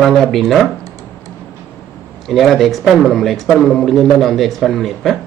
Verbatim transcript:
வாங்க அப்படின்னா என்னால் அதை எக்ஸ்பேண்ட் பண்ண முடியல. எக்ஸ்பேண்ட் பண்ண முடிஞ்சிருந்தால் நான் வந்து எக்ஸ்பேண்ட் பண்ணியிருப்பேன்.